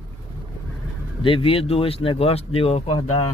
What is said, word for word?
Devido a esse negócio de eu acordar